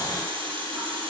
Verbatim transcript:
(no speech)